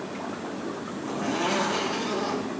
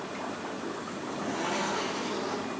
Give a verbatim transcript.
(no speech)